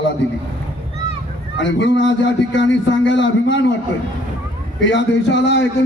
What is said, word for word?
दिली आणि म्हणून आज या ठिकाणी सांगायला अभिमान वाटतोय की या देशाला